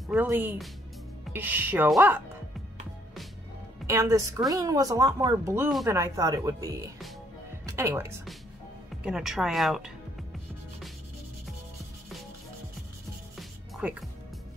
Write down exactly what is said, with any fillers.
really show up. And this green was a lot more blue than I thought it would be. Anyways, I'm gonna try out quick